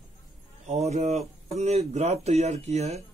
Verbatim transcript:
और हमने ग्राफ तैयार किया है